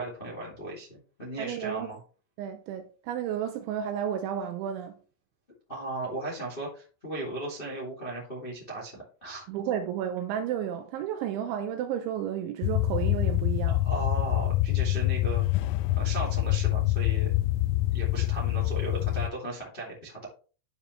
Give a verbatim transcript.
他的朋友玩的多一些。你也是这样吗？对对，他那个俄罗斯朋友还来我家玩过呢。啊，我还想说，如果有俄罗斯人有乌克兰人，会不会一起打起来？不会不会，我们班就有，他们就很友好，因为都会说俄语，只是说口音有点不一样。哦，并且是那个呃上层的事吧，所以也不是他们能左右的，大家都很反战，也不想打。